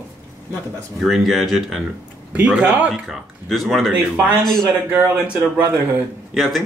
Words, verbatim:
Not the best one. Green Gadget and Peacock. Peacock. This is one of their. They new finally ones. Let a girl into the Brotherhood. Yeah, I think.